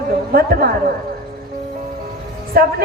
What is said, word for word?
मत मारो। सबने